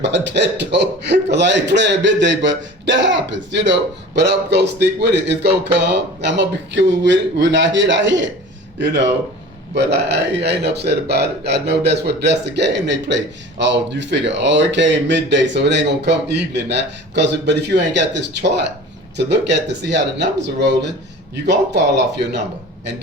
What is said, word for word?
about that though, because I ain't playing midday, but that happens, you know. But I'm going to stick with it. It's going to come. I'm going to be cool with it. When I hit, I hit, you know. But I, I ain't upset about it. I know that's what that's the game they play. Oh, you figure, oh, it came midday, so it ain't going to come evening now. Because, but if you ain't got this chart to look at to see how the numbers are rolling, you're going to fall off your number.